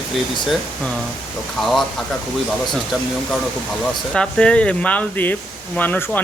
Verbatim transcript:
free দিছে তো খাওয়া থাকা খুবই ভালো সিস্টেম নিয়ম কারণ খুব ভালো আছে তাতে মালদ্বীপ মানুষ